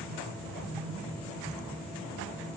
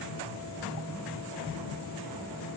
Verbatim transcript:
(no speech)